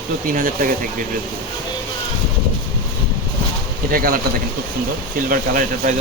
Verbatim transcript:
তো তিন হাজার টাকায় থাকবে ড্রেসগুলো। এটা কালারটা দেখেন খুব সুন্দর সিলভার কালার, এটার প্রাইস